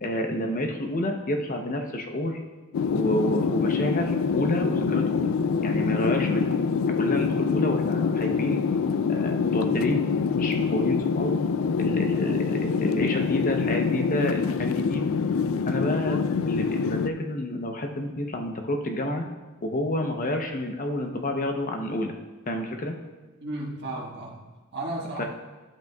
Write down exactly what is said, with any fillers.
آآ لمّا يدخل أولى يطلع بنفس شعور و ومشاعر أولى وذكريات أولى، يعني ما يغيّرش منها، إحنا كلنا ندخل أولى وإحنا خايفين آآ متوترين مش مكوّنين صحاب، ال ال ال العيشة جديدة، الحياة جديدة، المكان جديد. أنا بقى اللي اللي بالاقي كده إن لو حد ممكن يطلع من تجربة الجامعة وهو ما غيّرش من أول انطباع بياخده عن أولى، فاهم الفكرة؟ إمم، فاهمك آه. أنا ف صراحة